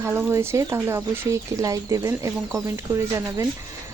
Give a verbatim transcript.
ভালো হয়েছে তাহলে অবশ্যই একটি লাইক দেবেন এবং কমেন্ট করে জানাবেন।